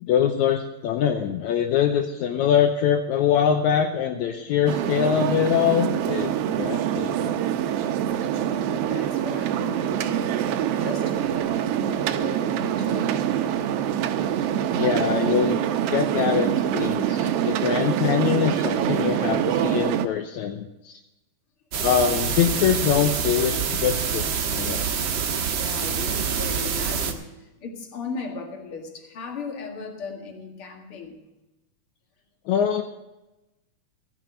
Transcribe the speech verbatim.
Those are stunning. I did a similar trip a while back, and the sheer scale of it all is yeah, you'll get that experience. The Grand Canyon is something you have to see in person. Um, pictures don't do it justice. It's on my bucket list. Have you ever done any camping? Uh,